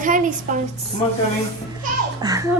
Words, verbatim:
Tiny sponge. Come on, Tony. Hey.